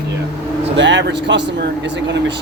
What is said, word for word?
Yeah. So the average customer isn't going to machine